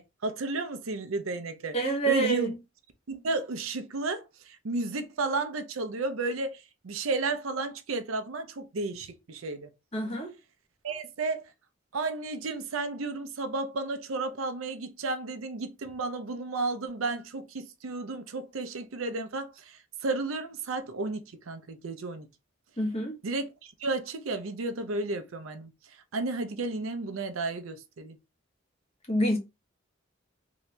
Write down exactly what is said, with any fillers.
Hatırlıyor musun sihirli değnekleri? Böyle Evet. yıl bir de ışıklı, müzik falan da çalıyor. Böyle bir şeyler falan çıkıyor etrafından. Çok değişik bir şeydi. Hı hı. Neyse anneciğim sen diyorum sabah bana çorap almaya gideceğim dedin. Gittin bana bunu mu aldın? Ben çok istiyordum. Çok teşekkür ederim falan. Sarılıyorum saat on iki kanka gece on iki. Hı hı. Direkt video açık ya videoda böyle yapıyorum hani. Anne hadi gel inelim bunu Eda'ya göstereyim. Gıy